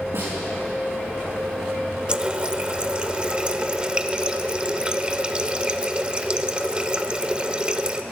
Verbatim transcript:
(no speech)